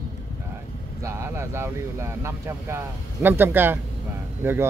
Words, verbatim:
Đấy, giá là giao lưu là năm trăm k. năm trăm k. Vâng. Được rồi.